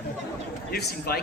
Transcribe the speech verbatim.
Hilf's ihm weiter.